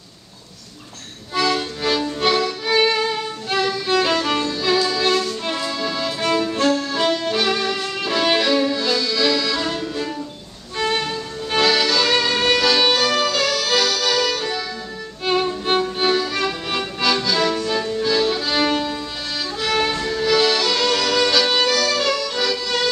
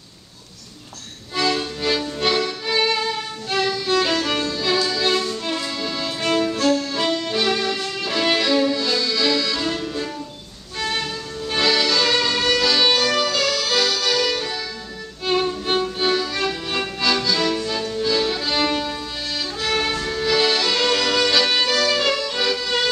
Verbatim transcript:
(no speech)